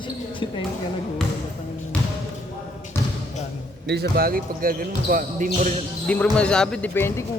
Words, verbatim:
Hindi sa bagay, pag gano'n pa, di mo rin, di mo rin masasabi, depende kung